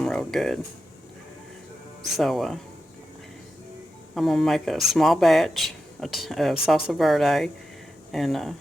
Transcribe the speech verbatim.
real good. So uh, I'm going to make a small batch of, of salsa verde and uh,